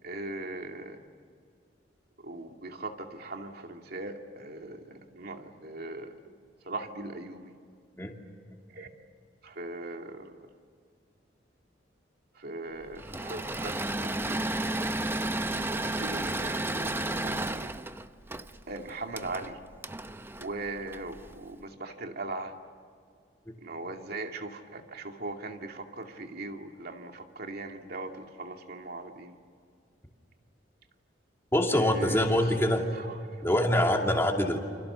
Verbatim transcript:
آه، وبيخطط للحملة الفرنسية. آه، م- آه، صلاح الدين الأيوبي مم. في في آه، محمد علي و- ومذبحة القلعة. ان هو ازاي اشوف اشوف هو كان بيفكر في ايه ولما فكر يعمل دوت ويتخلص من المعارضين. بص، هو انت زي ما قلت كده، لو احنا قعدنا نعدد